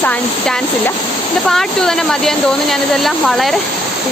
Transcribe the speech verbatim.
Chance ഇല്ല. എൻ്റെ part two തന്നെ മതിയെന്ന് തോന്നുന്നു. ഞാനിതെല്ലാം വളരെ